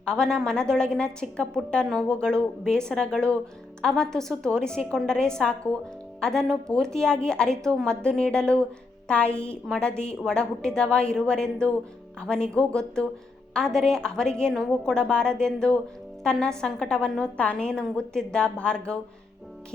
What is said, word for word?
ಅವನ ಮನದೊಳಗಿನ ಚಿಕ್ಕ ಪುಟ್ಟ ನೋವುಗಳು, ಬೇಸರಗಳು ಅವ ತುಸು ತೋರಿಸಿಕೊಂಡರೆ ಸಾಕು, ಅದನ್ನು ಪೂರ್ತಿಯಾಗಿ ಅರಿತು ಮದ್ದು ನೀಡಲು ತಾಯಿ, ಮಡದಿ, ಒಡ ಹುಟ್ಟಿದವ ಇರುವರೆಂದು ಅವನಿಗೂ ಗೊತ್ತು. ಆದರೆ ಅವರಿಗೆ ನೋವು ಕೊಡಬಾರದೆಂದು ತನ್ನ ಸಂಕಟವನ್ನು ತಾನೇ ನುಂಗುತ್ತಿದ್ದ ಭಾರ್ಗವ್.